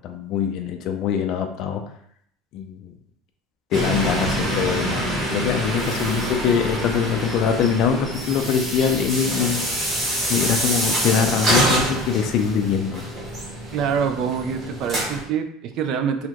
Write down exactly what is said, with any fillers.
muy bien hecho, muy bien adaptado y te dan ganas siempre de ver más. Creo que a mí me pasó mucho que esta segunda temporada terminaba un capítulo, parecía el Ending y era como te da rabia y querés seguir viviendo. Claro, como que te parece que es que realmente